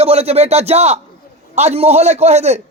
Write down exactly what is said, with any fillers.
বলেছে বেটা যা আজ মহলে কহে দে